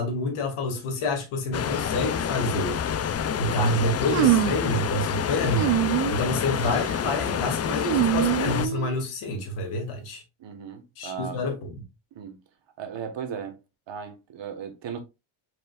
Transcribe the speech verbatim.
muito, ela falou: "Se você acha que você não consegue fazer um cardio depois dos Hum. treinos, do próximo treino, Uhum. então você vai para e ficar mais vezes no próximo Uhum. treino, você não malhou o suficiente". Eu falei: "É verdade". Uhum. X Ah. zero ponto. Hum. É é, pois é. Ai, eh eh, tendo